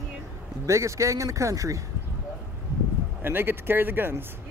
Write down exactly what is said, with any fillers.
Biggest gang in the country. And they get to carry the guns.